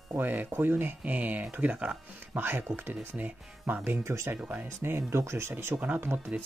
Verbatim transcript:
えー、こういうね、えー、時だから、まあ早く起きてですね、まあ勉強したりとかですね、読書したりしようかなと思ってです